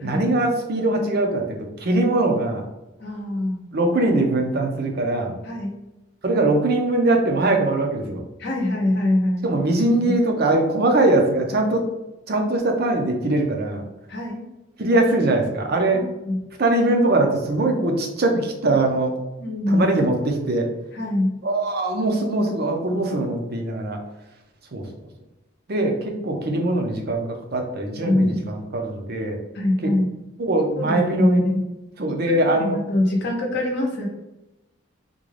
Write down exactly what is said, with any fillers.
何がスピードが違うかっていうと、切り物がろくにんで分担するから、はい、それがろくにんぶんであっても早く終わるわけですよ。はいはいはいはい。しかもみじん切りとかああいう細かいやつがちゃんとちゃんとした単位で切れるから、はい、切りやすいじゃないですか。あれ、うん、ふたりぶんとかだとすごいこうちっちゃく切ったあの玉ねぎ持ってきて、うん、ああもうすぐもうすぐあこれどうするのって言いながら、そうそうそう。で結構切り物に時間がかかったり準備に時間がかかるので、うん、結構前広げにそうであの時間かかります。